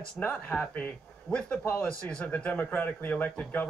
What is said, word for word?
It's not happy with the policies of the democratically elected government.